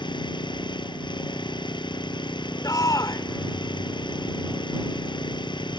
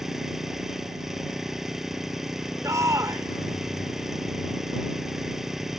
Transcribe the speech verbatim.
Die!